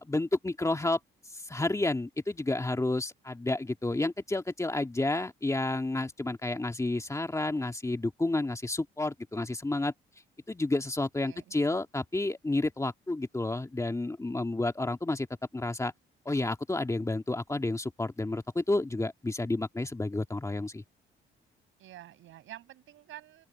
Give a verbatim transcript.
Bentuk micro help harian itu juga harus ada gitu, yang kecil-kecil aja, yang ngas cuman kayak ngasih saran, ngasih dukungan, ngasih support gitu, ngasih semangat, itu juga sesuatu yang Oke. kecil tapi ngirit waktu gitu loh dan membuat orang tuh masih tetap ngerasa, "Oh ya aku tuh ada yang bantu, aku ada yang support," dan menurut aku itu juga bisa dimaknai sebagai gotong royong sih. Iya iya, yang penting kan